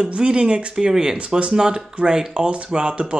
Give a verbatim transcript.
The reading experience was not great all throughout the book.